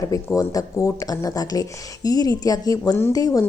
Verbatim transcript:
ಬರಬೇಕು ಅಂತ ಕೋಟ್ ಅನ್ನೋದಾಗಲಿ ಈ ರೀತಿಯಾಗಿ ಒಂದೇ ಒಂದು